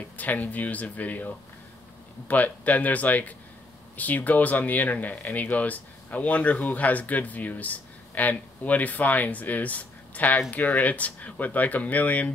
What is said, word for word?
like ten views a video. But then there's like, he goes on the internet and he goes, I wonder who has good views, and what he finds is Tag Gurrit with like a million